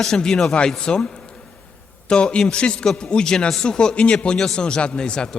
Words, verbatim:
naszym winowajcom, to im wszystko ujdzie na sucho i nie poniosą żadnej zatoki.